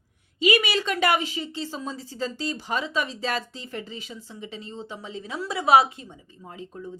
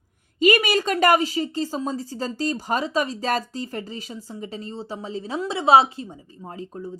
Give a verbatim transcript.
ಈ ಮೇಲ್ಕಂಡ ವಿಷಯಕ್ಕೆ ಸಂಬಂಧಿಸಿದಂತೆ ಭಾರತ ವಿದ್ಯಾರ್ಥಿ ಫೆಡರೇಷನ್ ಸಂಘಟನೆಯು ತಮ್ಮಲ್ಲಿ ವಿನಮ್ರವಾಗಿ ಮನವಿ ಮಾಡಿಕೊಳ್ಳುವುದು